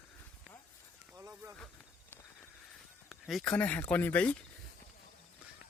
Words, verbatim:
এইখনে হাকনি বাৰী